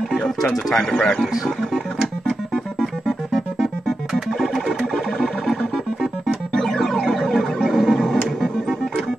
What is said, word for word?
You have tons of time to practice.